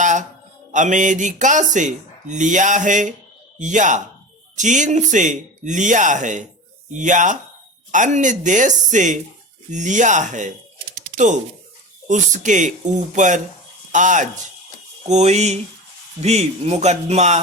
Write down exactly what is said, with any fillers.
America से लिया है या चीन से लिया है या अन्य देश से लिया है तो उसके ऊपर आज कोई भी मुकदमा